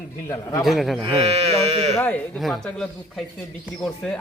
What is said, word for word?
ঢিল ঢালা ঢিল ঢালা হ্যাঁ এটা হচ্ছে কি ভাই এই যে বাচ্চাগুলো দুধ খাইছে বিক্রি করছে